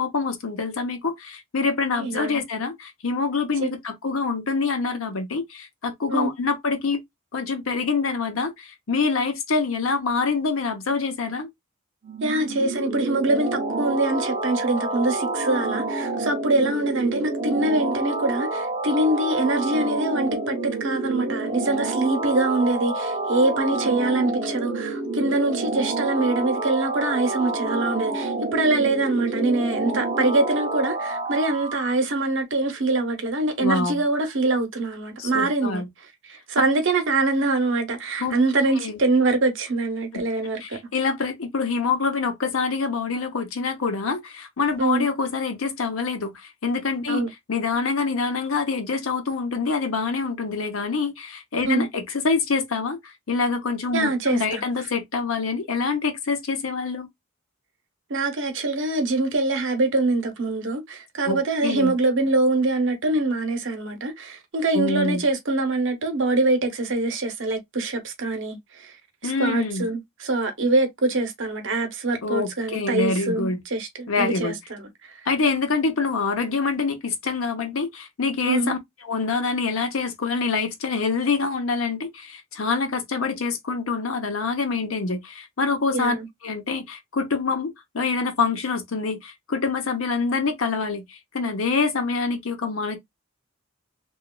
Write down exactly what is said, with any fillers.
కోపమొస్తుంది తెలుసా మీకు? మీరెప్పుడైనా అబ్జర్వ్ అయ్యో! చేసారా? హిమోగ్లోబిన్ చెప్ మీకు తక్కువగా ఉంటుంది అన్నారు కాబట్టి, తక్కువగా హ్మ్. ఉన్నప్పటికీ కొంచెం పెరిగిన తర్వాత మీ లైఫ్ స్టైల్ ఎలా మారిందో మీరు అబ్జర్వ్ చేసారా? యాహ్! చేశాను. ఇప్పుడు హిమోగ్లోబిన్ తక్కువుంది అని చెప్పాను చూడు ఇంతకుముందు ఆరు అలా. సో, అప్పుడు ఎలా ఉండేదంటే నాకు తిన్న వెంటనే కూడా తినింది ఎనర్జీ అనేది వంటికి పట్టేది కాదనమాట. నిజంగా స్లీపీగా ఉండేది. ఏ పని చేయాలనిపించదు. కింద నుంచి జస్ట్ అలా మేడ మీదకెళ్ళినా కూడా ఆయాసం వచ్చేది అలా ఉండేది. ఇప్పుడు అలా లేదనమాట. నేను ఎంత పరిగెత్తినా కూడా మరి అంత ఆయాసం అన్నట్టు ఏం ఫీల్ అవ్వట్లేదు. And wow! ఎనర్జీగా కూడా ఫీల్ అవుతున్నా అనమాట. మారింది. సూపర్. సో, అందుకే నాకు ఆనందం అనమాట. అంత ఓకే. నుంచి పది వరకొచ్చిందన్నట్టు పదకొండు వరకు. ఇలా ప్ర ఇప్పుడు హిమోగ్లోబిన్ ఒక్కసారిగా బాడీలోకొచ్చినా కూడా, మన హ్మ్. బాడీ ఒక్కోసారి అడ్జస్ట్ అవ్వలేదు. ఎందుకంటే అవును. నిదానంగా, నిదానంగా అది అడ్జస్ట్ అవుతూ ఉంటుంది. అది బానే ఉంటుందిలే గానీ, హ్మ్. ఏదైనా ఎక్సర్‌సైజ్ చేస్తావా? ఇలాగ కొంచెం యాహ్! మొత్తం చేస్తా. డైట్ అంతా సెట్ అవ్వాలి అని. ఎలాంటి ఎక్సర్‌సైజ్ చేసేవాళ్ళు? నాకు యాక్చువల్‌గా జిమ్‌కెళ్ళే హ్యాబిట్ ఉంది ఇంతకుముందు. కాకపోతే అదే ఓకే. హిమోగ్లోబిన్ లో ఉంది అన్నట్టు నేను మానేసా అనమాట. ఇంకా ఇంట్లోనే ఓహ్! చేసుకుందాం అన్నట్టు బాడీ వెయిట్ ఎక్సర్‌సైజెస్ చేస్తా. లైక్ పుషప్స్ కానీ, హ్మ్. స్క్వాట్స్ సో, ఇవే ఎక్కువ చేస్తా అనమాట. Abs workouts okay. గానీ, వెరీ థైస్, గుడ్. చెస్ట్ ఇవి వెరీ గుడ్. చేస్తాను. అయితే ఎందుకంటే ఇప్పుడు నువ్వు ఆరోగ్యం అంటే నీకిష్టం గాబట్టి, నీకే హ్మ్. సమస్య ఉందో దాన్ని ఎలా చేసుకోవాలి, నీ లైఫ్ స్టైల్ హెల్తీగా ఉండాలంటే చాలా కష్టపడి చేసుకుంటూ ఉన్నావు. అదలాగే మెయింటైన్ చెయి. మరి ఒక్కోసారి యాహ్! ఏంటి అంటే కుటుంబంలో ఏదైనా ఫంక్షన్ ఒస్తుంది. కుటుంబ సభ్యులందరినీ కలవాలి. కానీ అదే సమయానికి ఒక మన